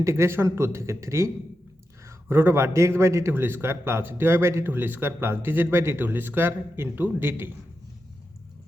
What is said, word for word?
integration two থেকে three root over dx by DT whole square plus dy by DT whole square plus DZ by DT whole square into DT